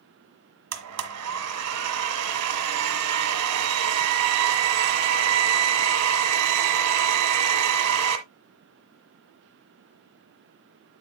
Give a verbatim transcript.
(no speech)